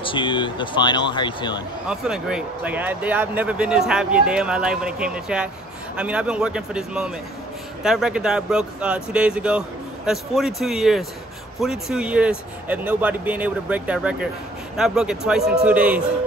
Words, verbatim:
To the final, how are you feeling? I'm feeling great. Like I, I've never been this happy a day in my life when it came to track. I mean, I've been working for this moment. That record that I broke uh, two days ago, that's forty-two years. forty-two years of nobody being able to break that record. And I broke it twice in two days.